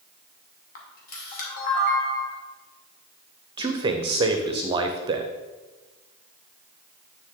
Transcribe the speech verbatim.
Two things saved his life then.